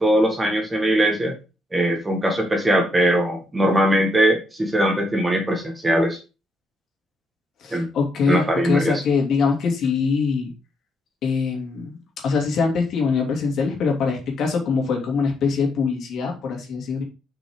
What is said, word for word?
todos los años en la iglesia. Eh, fue un caso especial, pero normalmente sí se dan testimonios presenciales en, Ok, en las ok, o sea familias. que digamos que sí, eh, o sea, sí se dan testimonios presenciales, pero para este caso como fue como una especie de publicidad, por así decirlo.